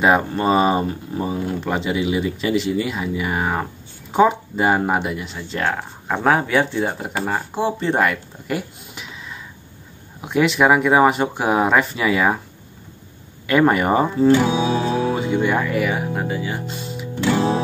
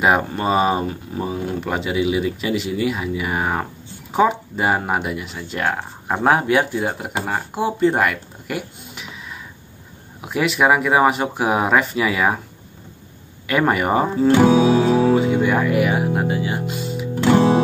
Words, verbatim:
Kita mempelajari liriknya di sini hanya chord dan nadanya saja, karena biar tidak terkena copyright. Oke, okay? Oke, okay, sekarang kita masuk ke refnya ya. E mayor, gitu ya, E ya nadanya.